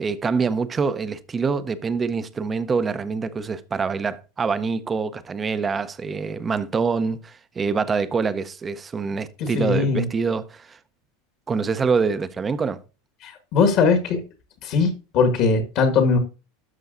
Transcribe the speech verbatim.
eh, cambia mucho el estilo, depende del instrumento o la herramienta que uses para bailar. Abanico, castañuelas, eh, mantón, eh, bata de cola, que es, es un estilo de Sí. vestido. ¿Conoces algo de, de flamenco, no? Vos sabés que sí, porque tanto mi,